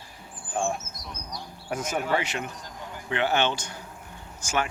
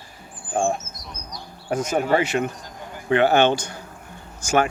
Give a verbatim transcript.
Uh, as a celebration, we are out slack